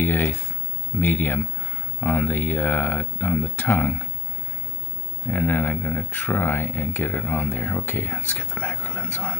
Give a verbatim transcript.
eighth medium on the uh, on the tongue, and then I'm going to try and get it on there. Okay, let's get the macro lens on.